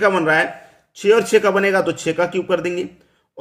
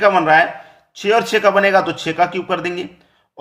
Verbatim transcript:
क्या बन रहा है, छह और छह का बनेगा तो छह का क्यूब कर देंगे